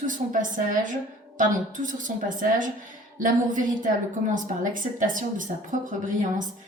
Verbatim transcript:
tout son passage, pardon, tout sur son passage. L'amour véritable commence par l'acceptation de sa propre brillance